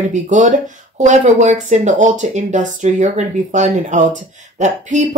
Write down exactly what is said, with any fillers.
to be good. Whoever works in the auto industry, you're going to be finding out that people